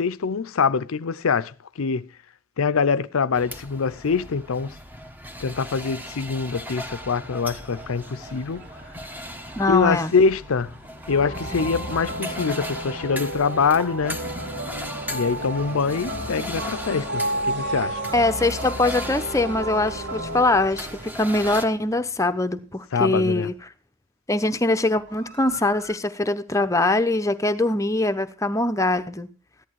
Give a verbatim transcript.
sexta ou no sábado. O que, que você acha? Porque tem a galera que trabalha de segunda a sexta, então tentar fazer de segunda, terça, quarta, eu acho que vai ficar impossível. Não, e na é. sexta, eu acho que seria mais possível, se a pessoa chega do trabalho, né? E aí toma um banho e segue vai pra festa. O que, que você acha? É, sexta pode até ser, mas eu acho, vou te falar, acho que fica melhor ainda sábado, porque sábado, né? Tem gente que ainda chega muito cansada sexta-feira do trabalho e já quer dormir, aí vai ficar morgado.